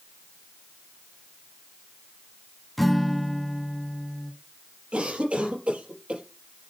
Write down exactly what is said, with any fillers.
(no speech)